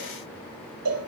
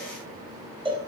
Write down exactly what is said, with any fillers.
(no speech)